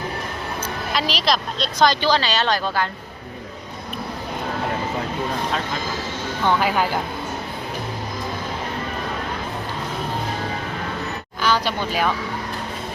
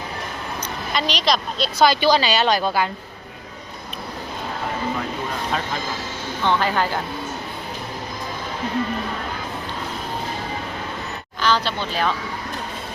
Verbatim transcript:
อันนี้กับซอยจุอันไหนอร่อยกว่ากันซอยจุคล้ายๆกันอ๋อคล้ายๆกันเอาจะหมดแล้ว